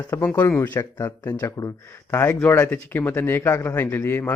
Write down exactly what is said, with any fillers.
जास्त पण करून घेऊ शकतात त्यांच्याकडून. तर हा एक जोड आहे, त्याची किंमत त्यांनी एक लाखला सांगितलेली आहे.